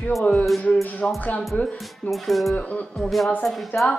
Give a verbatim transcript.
euh, j'en ferai un peu, donc euh, on, on verra ça plus tard.